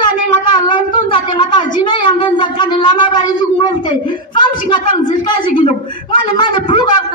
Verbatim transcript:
Kane ngata London zate ngata jime yang dan zakane lama bari zuk molte. Fam singata zilka zigino. Mane mane pruga